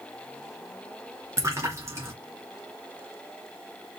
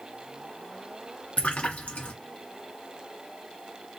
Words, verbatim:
(no speech)